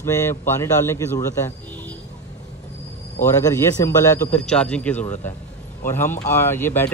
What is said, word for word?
में पानी डालने की ज़रूरत है, और अगर ये सिंबल है तो फिर चार्जिंग की ज़रूरत है। और हम आ, ये बैटरी